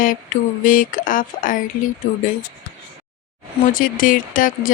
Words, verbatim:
have to wake up early today. मुझे देर तक